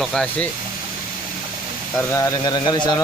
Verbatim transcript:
lokasi karena dengar-dengar di sana